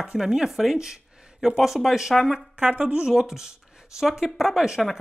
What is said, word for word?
aqui na minha frente, eu posso baixar na carta dos outros. Só que para baixar na